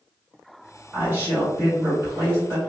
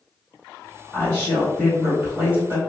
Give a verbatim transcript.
I shall then replace the